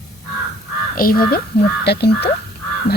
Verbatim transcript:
এইভাবে মুখটা কিন্তু